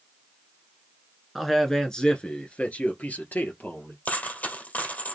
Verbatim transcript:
I'll have Aunt Ziffy fetch you a piece of tater pone.